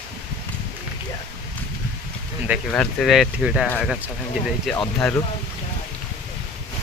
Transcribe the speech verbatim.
देखिपारे ये गछ भांगी अधारू